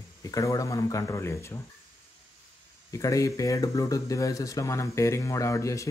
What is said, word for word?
ఇక్కడ కూడా మనం కంట్రోల్ చేయొచ్చు. ఇక్కడ ఈ పేర్డ్ బ్లూటూత్ డివైసెస్లో మనం పేరింగ్ మోడ్ అవుట్ చేసి